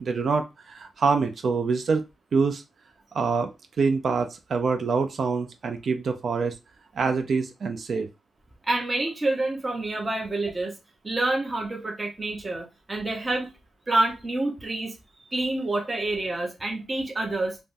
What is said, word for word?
they do not harm it. So visitors use uh, clean paths, avoid loud sounds, and keep the forest as it is and safe. And many children from nearby villages learn how to protect nature, and they helped plant new trees, clean water areas, and teach others